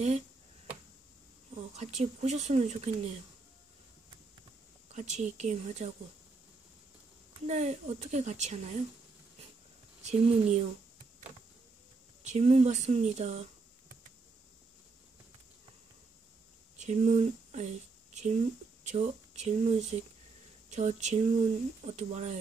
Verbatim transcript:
네? 어, 같이 보셨으면 좋겠네요. 같이 게임 하자고. 근데 어떻게 같이 하나요? 질문이요. 질문 받습니다. 질문, 아니, 질문, 저, 질문, 저 질문, 어떻게 말해야